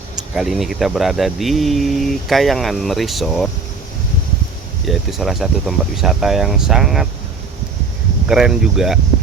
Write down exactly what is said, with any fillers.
Kali ini kita berada di Kayangan Resort, yaitu salah satu tempat wisata yang sangat keren juga.